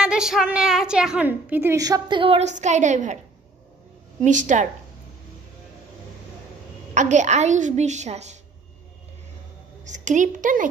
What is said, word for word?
আমাদের সামনে আছে এখন পৃথিবীর সবথেকে বড় স্কাই ডাইভার মিস্টার আগে আয়ুষ বিশ্বাস। স্ক্রিপ্টটা না